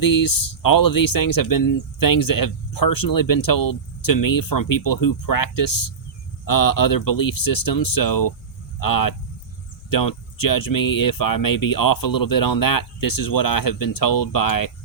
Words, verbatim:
these, all of these things have been things that have personally been told to me from people who practice uh, other belief systems. So uh, don't judge me if I may be off a little bit on that. This is what I have been told by